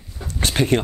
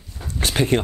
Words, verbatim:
It's picking up.